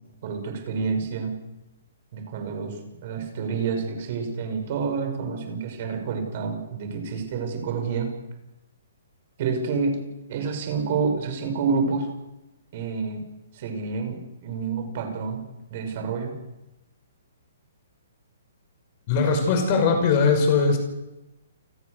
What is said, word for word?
por tu experiencia, de cuando los, las teorías que existen y toda la información que se ha recolectado de que existe la psicología, ¿crees que esas cinco, esos cinco grupos eh, seguirían el mismo patrón de desarrollo? La respuesta rápida a eso es